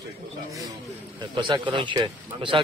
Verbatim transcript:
Cosa conosce? Cosa